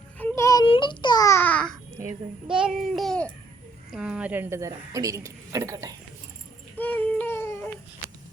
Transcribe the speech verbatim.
ഏത് ആ രണ്ട് തരാം ഇവിടെ ഇരിക്കും എടുക്കട്ടെ.